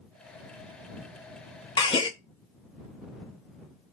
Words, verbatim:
(no speech)